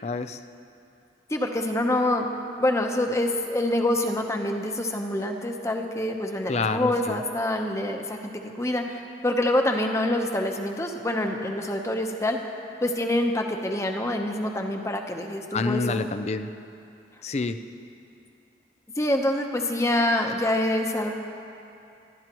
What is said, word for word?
¿sabes? Sí, porque si no, no, bueno, eso es el negocio, ¿no? También de esos ambulantes, tal que pues venden las Claro, sí. bolsas, tal, de esa gente que cuida, porque luego también, ¿no? En los establecimientos, bueno, en, en los auditorios y tal, pues tienen paquetería, ¿no? Ahí mismo también para que dejes tu Ándale, bolsa. también. Sí. Sí, entonces pues sí, ya, ya es algo